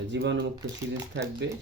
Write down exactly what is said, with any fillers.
জীবাণুমুক্ত সিরিজ থাকবে,